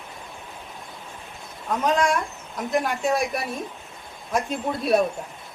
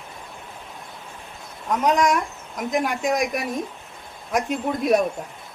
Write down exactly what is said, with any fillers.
आम्हाला आमच्या नातेवाईकांनी हा चिबूड दिला होता.